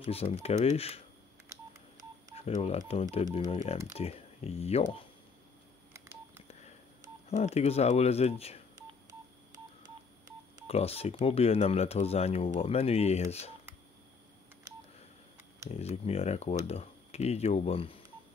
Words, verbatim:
viszont kevés. És ha jól láttam, a többi meg empty. Jó. Hát igazából ez egy klasszik mobil, nem lett hozzányúlva a menüjéhez. Nézzük, mi a rekord a kígyóban.